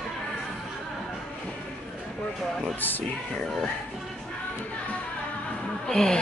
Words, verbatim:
Let's see here.